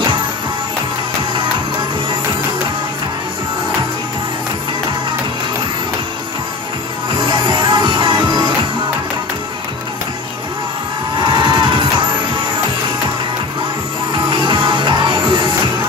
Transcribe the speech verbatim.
(no speech)